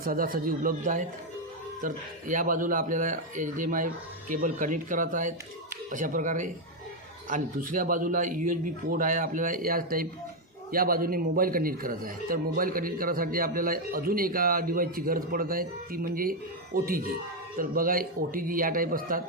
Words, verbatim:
सहजासहजी उपलब्ध आहेत. तर या बाजूला आपल्याला H D M I cable connect करायचा आहे अशा प्रकारे, आणि दुसऱ्या बाजूला यू एस बी पोर्ट आहे आपल्याला या टाईप. या बाजूने मोबाईल कनेक्ट करायचा आहे. तर मोबाईल कनेक्ट करायसाठी आपल्याला अजून एका डिव्हाइसची गरज पडत आहे, ती म्हणजे ओ टी जी. तर बघा, ओ टी जी या टाईप असतात.